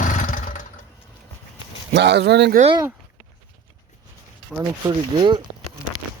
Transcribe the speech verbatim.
Nah, it's running good. Running pretty good.